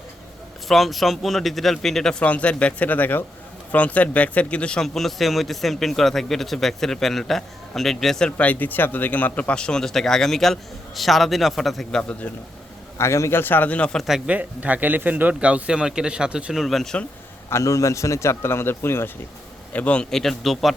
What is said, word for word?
Front সম্পূর্ণ digital print. এটা front side, back সাইডটা দেখাও। ফ্রন্ট সাইড ব্যাক সাইড কিন্তু সম্পূর্ণ সেম হইতে সেম প্রিন্ট করা থাকবে। এটা হচ্ছে ব্যাক সাইডের প্যানেলটা। আমরা এই ড্রেসের প্রাইস দিচ্ছি আপনাদেরকে মাত্র পাঁচশো পঞ্চাশ টাকা। আগামীকাল সারাদিন অফারটা থাকবে আপনাদের জন্য। আগামীকাল সারাদিন অফার থাকবে। ঢাকা এলিফ্যান্ট রোড গাউসিয়া মার্কেটের সাথে হচ্ছে নূর ম্যানশন, আর নূর ম্যানশনের চারতলা আমাদের পূর্ণিমা শাড়ি। এবং এটার দোপাট্টা